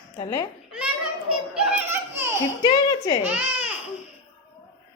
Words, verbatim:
তাহলে ফিফটি হয়ে গেছে।